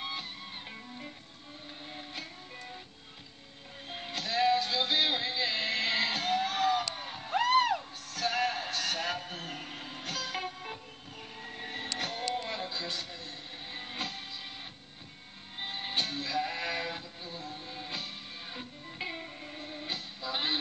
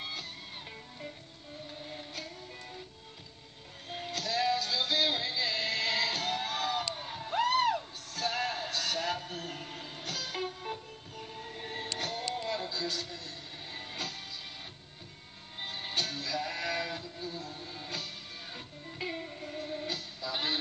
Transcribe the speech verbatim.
Christmas to have the blue.